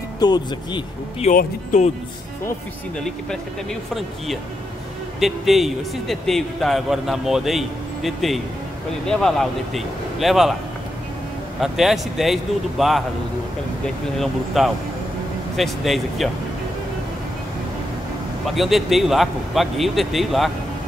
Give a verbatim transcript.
todos aqui, o pior de todos, foi uma oficina ali que parece que até meio franquia. Deteio, esses deteios que tá agora na moda aí, deteio. Falei, leva lá o deteio, leva lá. Até a S dez do, do Barra, do, do dez brutal. Essa S dez aqui, ó. Paguei um deteio lá, pô. Paguei o deteio lá.